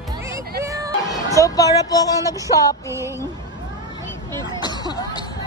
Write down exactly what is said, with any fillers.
Thank you! So, para po akong nag-shopping.